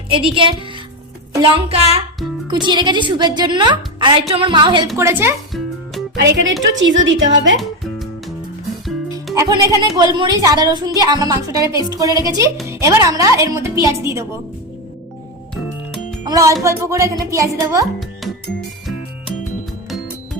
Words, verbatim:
এদিকে লঙ্কা কুচিয়ে রেখেছি স্যুপের জন্য, আর একটু আমার মাও হেল্প করেছে। আর এখানে একটু চিজও দিতে হবে। এখন এখানে গোলমরিচ আদা রসুন দিয়ে আমরা মাংসটাকে পেস্ট করে রেখেছি। এবার আমরা এর মধ্যে পেঁয়াজ দিয়ে দেবো। আমরা অল্প অল্প করে এখানে পেঁয়াজ দেবো।